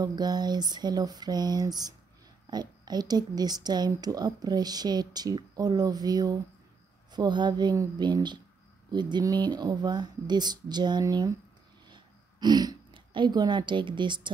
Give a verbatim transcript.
Hello guys, hello friends. I, I take this time to appreciate you, all of you, for having been with me over this journey. I gonna take this time